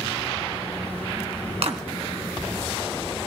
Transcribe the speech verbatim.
(no speech)